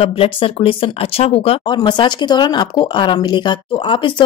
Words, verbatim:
Blood circulation अच्छा होगा और मसाज के दौरान आपको आराम मिलेगा। तो आप इस